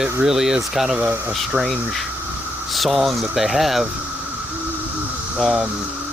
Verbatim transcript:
It really is kind of a, a strange song that they have. Um,